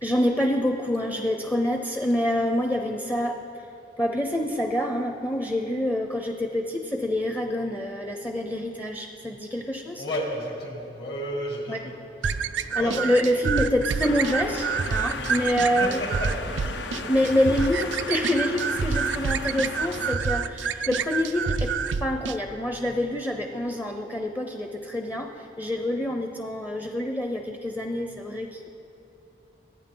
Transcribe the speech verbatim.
J'en ai pas lu beaucoup, hein, je vais être honnête, mais euh, moi, il y avait une saga, on peut appeler ça une saga, hein, maintenant, que j'ai lu euh, quand j'étais petite, c'était les Eragon, euh, la saga de l'héritage. Ça te dit quelque chose? Ouais, exactement. Ouais, ouais, ouais, j'ai bien ouais. Alors, le, le film était très mauvais, hein, mais, euh, mais, mais les livres, les livres, ce que j'ai trouvé intéressant, c'est que le premier livre est pas incroyable. Moi, je l'avais lu, j'avais onze ans, donc à l'époque, il était très bien. J'ai relu en étant, euh, j'ai relu là il y a quelques années, c'est vrai qu'il